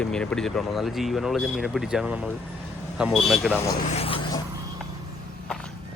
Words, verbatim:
ചെമ്മീനെ പിടിച്ചിട്ടുണ്ടോ, നല്ല ജീവനുള്ള ചെമ്മീനെ പിടിച്ചാണ് നമ്മൾ ഹമൂറിനൊക്കെ ഇടാൻ പോകുന്നത്.